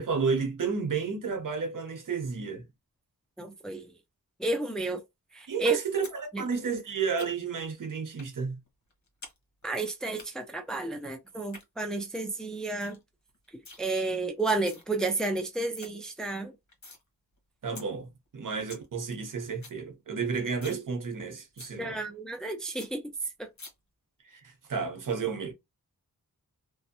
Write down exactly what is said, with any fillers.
falou, ele também trabalha com anestesia. Não foi erro meu. E mais Erro. que trabalha com anestesia, além de médico e dentista? A estética trabalha, né? Com, com anestesia. É, o ane... Podia ser anestesista. Tá bom, mas eu consegui ser certeiro. Eu deveria ganhar dois pontos nesse, por sinal. Não, nada disso. Tá, vou fazer o meu.